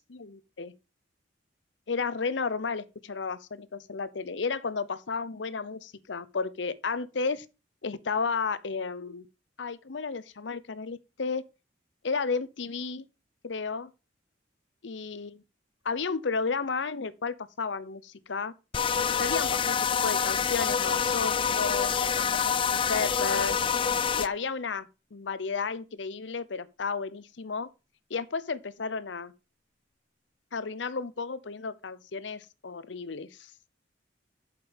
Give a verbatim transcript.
siempre. Era re normal escuchar Babasónicos en la tele. Era cuando pasaban buena música, porque antes estaba... eh, ay, ¿cómo era que se llamaba el canal este? Era de M T V, creo. Y había un programa en el cual pasaban música. Salían pasando ese tipo de canciones, Babasónicos, Peppers, y había una variedad increíble, pero estaba buenísimo. Y después empezaron a arruinarlo un poco poniendo canciones horribles.